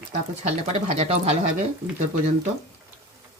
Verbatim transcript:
তারপর ছাড়লে পরে ভাজাটাও ভালো হবে ভিতর পর্যন্ত।